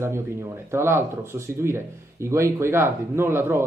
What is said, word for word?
la mia opinione. Tra l'altro sostituire Higuain coi Icardi non la trovo